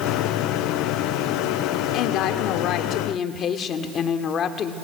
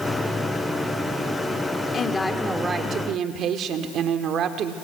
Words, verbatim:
And I've no right to be impatient and interrupting